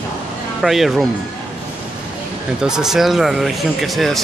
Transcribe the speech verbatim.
Prayer Room. Entonces esa es la religión que se hace.